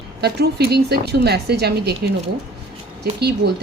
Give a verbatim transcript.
তার ট্রু ফিলিংসে কিছু মেসেজ আমি দেখে নেব যে কী বলতে